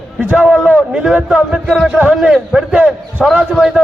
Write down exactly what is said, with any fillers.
విజయవాడలో నిలువెత్తు అంబేద్కర్ విగ్రహాన్ని పెడితే స్వరాజ్యం అయితే